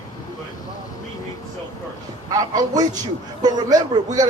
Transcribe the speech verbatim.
But we hate self first. I'm, I'm with you. But remember, we got